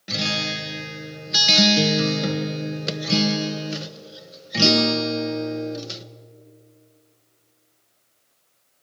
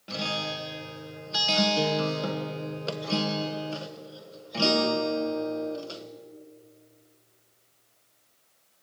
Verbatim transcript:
(no speech)